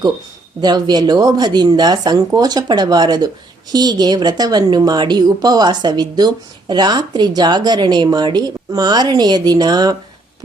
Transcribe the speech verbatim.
ದ್ರವ್ಯ ಲೋಭದಿಂದ ಸಂಕೋಚ ಪಡಬಾರದು. ಹೀಗೆ ವ್ರತವನ್ನು ಮಾಡಿ ಉಪವಾಸವಿದ್ದು ರಾತ್ರಿ ಜಾಗರಣೆ ಮಾಡಿ ಮಾರನೆಯ ದಿನ